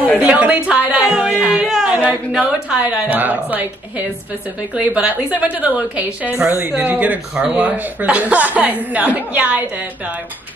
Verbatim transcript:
The only tie-dye that we had. Yeah. And I have no tie-dye that wow. looks like his specifically, but at least I went to the location. Carly, so did you get a car cute. wash for this? No, yeah, I did. No, I